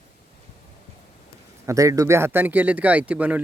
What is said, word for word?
आता हे डुबे हाताने केलेत का आयती बनवली?